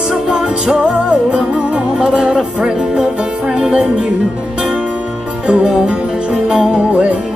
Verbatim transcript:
Someone told them about a friend of a friend they knew who owns you no way.